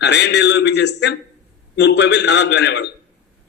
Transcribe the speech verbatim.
రెండేళ్ళు చేస్తే ముప్పై వేలు దాదాపు కానివాళ్ళు.